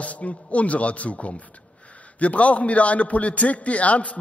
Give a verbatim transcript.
Kosten unserer Zukunft. Wir brauchen wieder eine Politik, die ernst